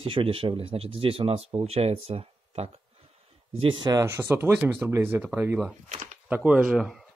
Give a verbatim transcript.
еще дешевле. Значит, здесь у нас получается так. Здесь шестьсот восемьдесят рублей за это правило. Такое же